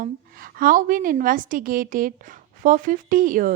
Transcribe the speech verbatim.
have been investigated for fifty years.